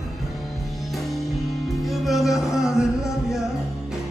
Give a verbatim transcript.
Io proprio